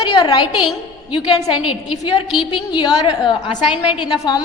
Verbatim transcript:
you are writing, you can send it. If you are keeping your uh, assignment in the form